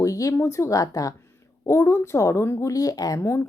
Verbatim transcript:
ये मुझु गाता। অরুণ চরণগুলি এমন